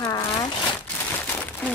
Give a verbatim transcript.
คะ